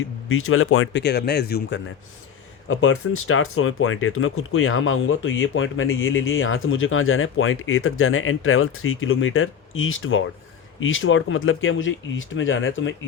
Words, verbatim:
बीच वाले पॉइंट पे क्या करना है, एज्यूम करना है। A person starts from A point A, तो मैं खुद को यहाँ मांगूंगा, तो ये पॉइंट मैंने ये ले लिया, यहाँ से मुझे कहाँ जाना है, पॉइंट ए तक जाना है, and travel three kilometre east ward. East ward का मतलब क्या है, मुझे ईस्ट में जाना है, तो मैं